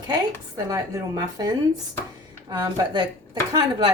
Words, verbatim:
cakes. They're like little muffins, um, but they're, they're kind of like